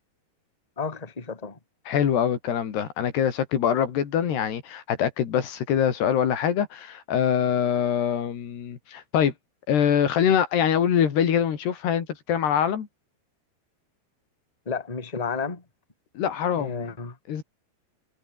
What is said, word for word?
اه خفيفة طبعا. حلو قوي الكلام ده، انا كده شكلي بقرب جدا يعني. هتأكد بس كده سؤال ولا حاجة. أم... طيب. أه خلينا يعني اقول اللي في بالي كده ونشوف، هل انت بتتكلم على العلم؟ لا مش العلم. لا حرام. آه،